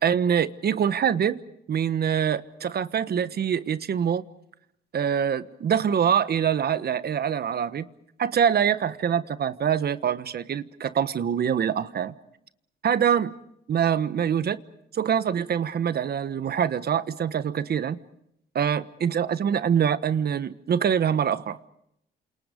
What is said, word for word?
أن يكون حذر من آه، الثقافات التي يتم آه، دخلها إلى الع- إلى العالم العربي، حتى لا يقع اختلاط ثقافات ويقع مشاكل كطمس الهوية وإلى آخره. هذا ما ما يوجد. شكرا صديقي محمد على المحادثة، استمتعت كثيرا. آه، أنت- أتمنى أن أن نكررها مرة أخرى.